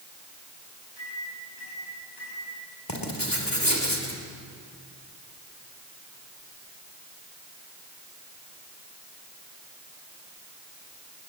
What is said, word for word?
(no speech)